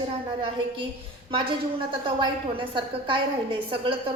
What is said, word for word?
राहणार आहे की माझ्या जीवनात आता वाईट होण्यासारखं काय राहिलंय, सगळं तर